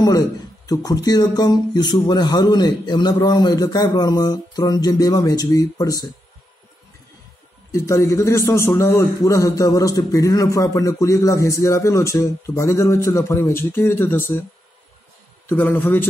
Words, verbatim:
મળે તો ખૂટતી રકમ યુસુફ અને હારૂને એમના પ્રમાણમાં એટલે કયા પ્રમાણમાં ત્રણ જેમ બેમાં વહેંચવી પડશે. એ તારીખ એકત્રીસ ત્રણ સોળના રોજ પૂરા થતા વર્ષની પેઢીનો નફો આપણને કુલ એક લાખ એંસી હજાર આપેલો છે. તો ભાગીદાર વચ્ચે નફાની વહેંચણી કેવી રીતે થશે? તો પહેલાં નફા વેચી